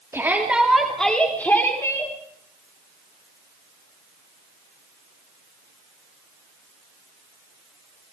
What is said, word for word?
Ten dollars? Are you kidding me?